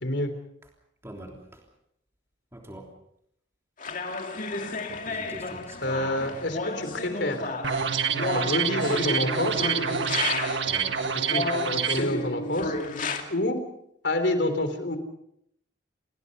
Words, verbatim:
C'est mieux. Pas mal. À toi. Euh, Est-ce que tu préfères revivre ton enfance ou aller dans ton enfance ou aller dans ton